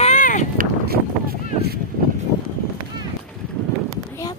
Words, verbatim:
Ayan